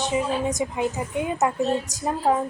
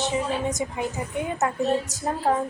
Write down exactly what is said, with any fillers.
পাশের রুমে যে ভাই থাকে তাকে দিচ্ছিলাম, কারণ